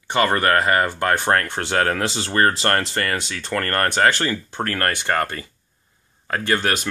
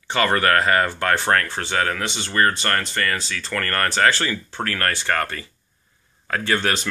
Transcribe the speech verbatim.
cover that I have by Frank Frazetta, and this is Weird Science Fantasy twenty-nine. It's actually a pretty nice copy. I'd give this